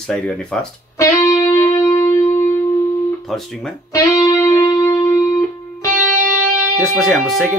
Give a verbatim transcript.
Slide गर्ने fast third स्ट्रिङमा। त्यसपछि हाम्रो सेकेन्ड